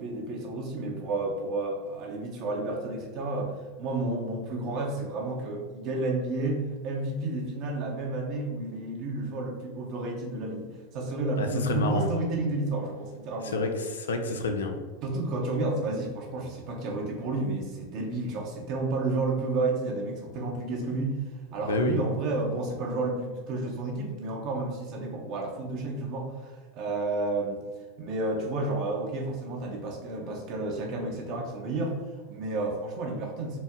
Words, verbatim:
des pays sans aussi, mais pour, euh, pour euh, aller vite sur Haliburton, et cetera. Moi, mon, mon plus grand rêve, c'est vraiment qu'il gagne la N B A, M V P des finales la même année où il est élu le joueur le plus overrated de la ligue. Ça serait la Ouais, ça serait plus grande marrant. storytelling de l'histoire, je pense, C'est littéralement. vrai que, c'est vrai que ce serait bien. Surtout quand tu regardes, vas-y, franchement, je sais pas qui a voté pour lui, mais c'est débile. Genre, c'est tellement pas le joueur le plus overrated. Il y a des mecs qui sont tellement plus gays que lui. Alors que Ben lui, oui. en vrai, euh, bon, c'est pas le joueur le plus clutch de son équipe, mais encore, même si ça dépend. Bon, à la faute de Shaq, je mens. Euh, mais euh, tu vois, genre, euh, ok, forcément, t'as des Pascal, Pascal Siakam, et cetera, qui sont meilleurs. Mais euh, franchement, Liberton, c'est